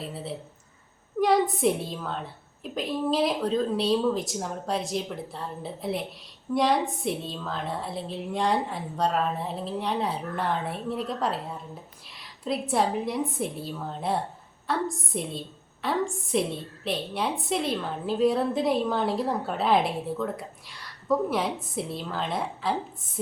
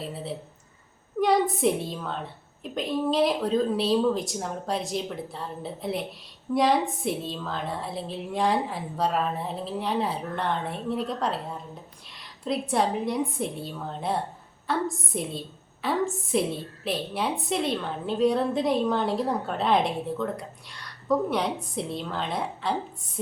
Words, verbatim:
പറയുന്നത് ഞാൻ സലീമാണ്. ഇപ്പം ഇങ്ങനെ ഒരു നെയിം വെച്ച് നമ്മൾ പരിചയപ്പെടുത്താറുണ്ട് അല്ലേ. ഞാൻ സലീമാണ്, അല്ലെങ്കിൽ ഞാൻ അൻവറാണ്, അല്ലെങ്കിൽ ഞാൻ അരുണാണ്, ഇങ്ങനെയൊക്കെ പറയാറുണ്ട്. ഫോർ എക്സാമ്പിൾ, ഞാൻ സലീമാണ്, അം സലീം, അം സലീം അല്ലേ, ഞാൻ സലീമാണ്. ഇനി വേറെന്ത് നെയിമാണെങ്കിൽ നമുക്കവിടെ ആഡ് ചെയ്ത് കൊടുക്കാം. അപ്പം ഞാൻ സലീമാണ്, അം